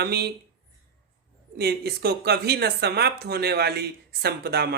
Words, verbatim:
स्वामी ने इसको कभी न समाप्त होने वाली संपदा